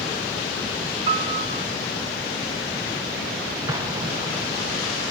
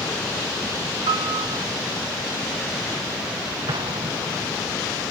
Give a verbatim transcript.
(no speech)